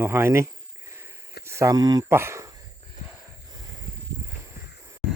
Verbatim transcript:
Wah ini sampah.